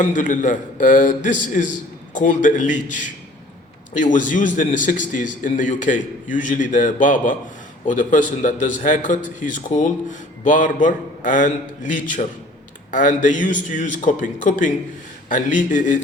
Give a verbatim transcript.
Alhamdulillah, uh, this is called the leech. It was used in the sixties in the U K. Usually the barber or the person that does haircut, he's called barber and leecher. And they used to use cupping. Cupping and le-